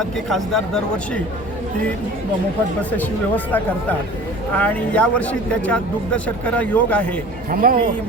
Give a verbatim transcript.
की खासदार दरवर्षी ही मोफत बसेसची व्यवस्था करतात आणि यावर्षी त्याच्यात दुग्ध शर्करा योग आहे.